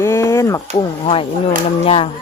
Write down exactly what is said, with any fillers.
เป็นหมักกุ้งหอยนูน้ำยาง